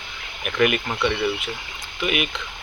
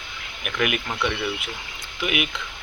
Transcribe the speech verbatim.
એક્રેલિકમાં કરી રહ્યું છે. તો એક